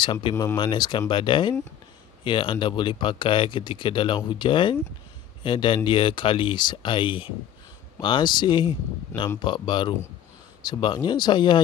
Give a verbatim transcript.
sampai memanaskan badan. Ya, anda boleh pakai ketika dalam hujan, ya, dan dia kalis air. Masih nampak baru. Sebabnya saya